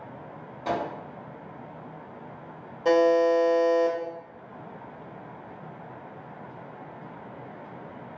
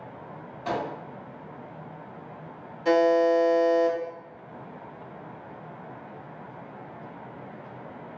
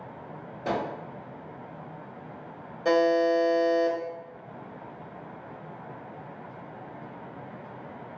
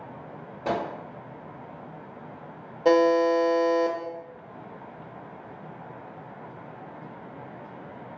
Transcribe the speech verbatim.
(no speech)